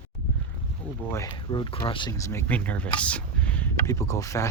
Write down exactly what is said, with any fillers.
Oh boy, road crossings make me nervous. People go fast.